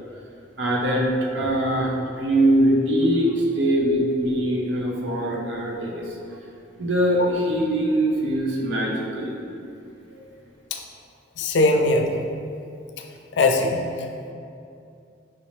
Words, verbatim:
Uh, that uh, purity stay with me uh, for uh, days. The healing feels magical. Same here as you.